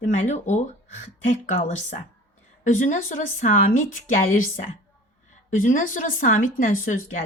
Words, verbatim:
deməli o tək qalırsa, özündən sonra samit gəlirsə, özündən sonra samitlə söz gəlir.